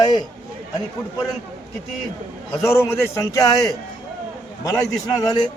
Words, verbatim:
आहे आणि कुठपर्यंत किती हजारोमध्ये संख्या आहे मला दिसणार झाले।